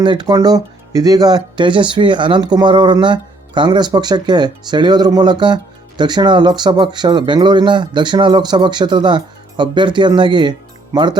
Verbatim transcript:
ಇಟ್ಕೊಂಡು ಇದೀಗ ತೇಜಸ್ವಿ ಅನಂತಕುಮಾರ್ ಅವರನ್ನು ಕಾಂಗ್ರೆಸ್ ಪಕ್ಷಕ್ಕೆ ಸೆಳೆಯೋದ್ರ ಮೂಲಕ ದಕ್ಷಿಣ ಲೋಕಸಭಾ ಕ್ಷೇತ್ರ ಬೆಂಗಳೂರಿನ ದಕ್ಷಿಣ ಲೋಕಸಭಾ ಕ್ಷೇತ್ರದ ಅಭ್ಯರ್ಥಿಯನ್ನಾಗಿ ಮಾಡ್ತಾ